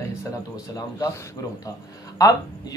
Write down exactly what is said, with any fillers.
अलैहिस्सलातु वस्सलाम का ग्रोह था। अब